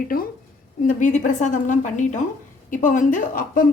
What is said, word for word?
இந்த வீதி பிரசாதம்லாம் பண்ணிட்டோம். இப்போ வந்து அப்பம்